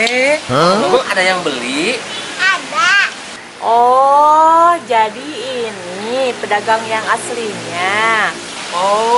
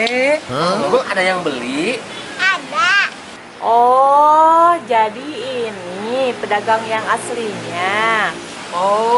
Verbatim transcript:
Eh, huh? Ada yang beli? Ada. Oh, jadi ini pedagang yang aslinya. Oh.